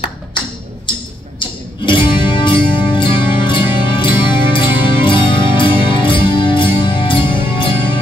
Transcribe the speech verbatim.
(no speech)